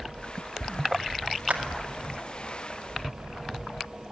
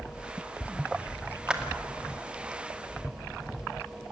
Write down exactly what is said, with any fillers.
(no speech)